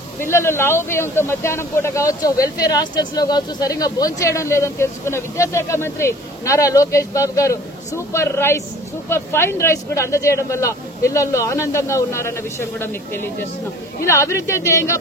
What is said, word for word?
పిల్లలు లావుభ్యంతో మధ్యాహ్నం పూట కావచ్చు, వెల్ఫేర్ హాస్టల్స్ లో కావచ్చు సరిగ్గా భోంచేయడం లేదని తెలుసుకున్న విద్యాశాఖ మంత్రి నారా లోకేష్ బాబు గారు super rice, super fine rice కూడా అందజేయడం వల్ల పిల్లల్లో ఆనందంగా ఉన్నారన్న విషయం కూడా మీకు తెలియజేస్తున్నాం. ఇలా అభివృద్ధి ధ్యేయంగా